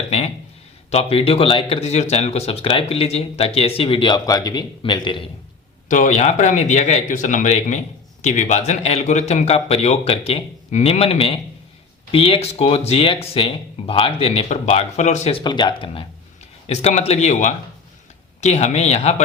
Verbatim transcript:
करते हैं तो आप वीडियो को लाइक कर दीजिए और चैनल को सब्सक्राइब कर लीजिए ताकि ऐसी वीडियो आपको आगे भी मिलती रहे। तो यहाँ पर हमें दिया गया है क्वेश्चन नंबर एक में कि विभाजन एल्गोरिथम का प्रयोग करके निम्न में पी एक्स को जी एक्स से भाग देने पर भागफल और शेषफल ज्ञात करना है। इसका मतलब ये हुआ कि हमें यहाँ पर